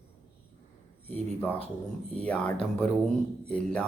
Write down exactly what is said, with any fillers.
ഈ വിവാഹവും ഈ ആഡംബരവും എല്ലാം